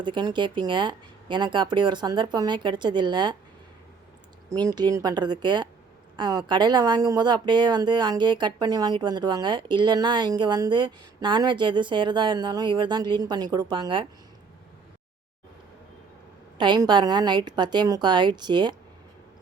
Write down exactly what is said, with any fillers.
அதுக்குன்னு கேட்பீங்க. எனக்கு அப்படி ஒரு சந்தர்ப்பமே கிடைச்சதில்லை மீன் க்ளீன் பண்ணுறதுக்கு. கடையில் வாங்கும்போது அப்படியே வந்து அங்கேயே கட் பண்ணி வாங்கிட்டு வந்துடுவாங்க. இல்லைன்னா இங்கே வந்து நான்வெஜ் எது செய்கிறதா இருந்தாலும் இவர் தான் க்ளீன் பண்ணி கொடுப்பாங்க. டைம் பாருங்கள், நைட்டு பத்தே முக்கால் ஆயிடுச்சு.